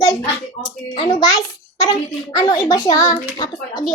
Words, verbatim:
Guys, ano guys? Parang ano iba siya. Tapos